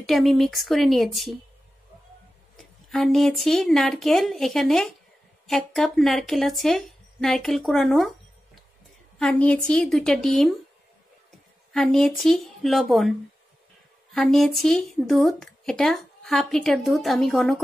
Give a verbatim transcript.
এটা আমি মিক্স করে নিয়েছি। আর নিয়েছি নারকেল, এখানে এক কাপ নারকেল আছে, নারকেল কোরানো। আর নিয়েছি দুইটা ডিম। আর নিয়েছি লবণ। আর নিয়েছি দুধ, এটা হাফ লিটার দুধ আমি ঘন